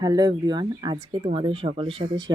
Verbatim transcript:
hello everyone, আজকে তোমাদের সকলের সাথে